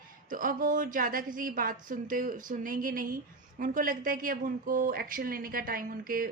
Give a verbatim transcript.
तो अब वो ज़्यादा किसी की बात सुनते सुनेंगे नहीं। उनको लगता है कि अब उनको एक्शन लेने का टाइम उनके